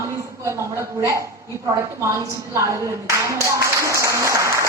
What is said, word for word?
നമ്മുടെ കൂടെ ഈ പ്രോഡക്റ്റ് വാങ്ങിച്ചിട്ടുള്ള ആളുകളുണ്ട്. ഞാൻ